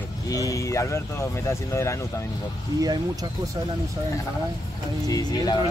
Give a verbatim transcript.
Y Alberto me está haciendo de Lanús también un poco. Y hay muchas cosas de Lanús adentro, ¿eh? Hay sí, sí, la verdad.